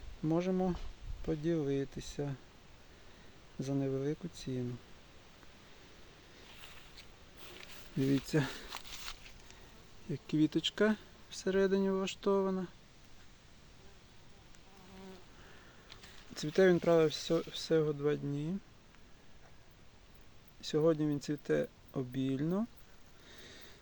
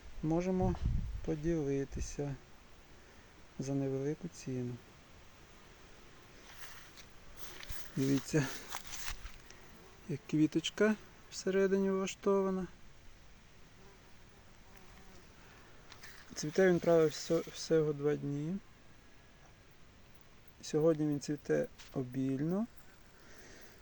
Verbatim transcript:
можемо поділитися за невелику ціну. Дивіться, як квіточка всередині влаштована. Цвіте він, правда, всього два дні. Сьогодні він цвіте обільно.